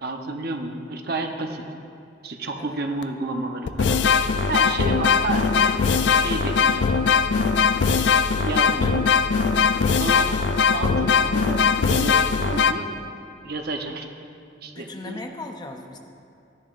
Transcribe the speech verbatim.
Anlatabiliyor muyum? Gayet basit. İşte çoklu gömme uygulamaları. Her şeye bakar. Şey geçiyor. Yazacağım. İşte bütünlemeye kalacağız biz.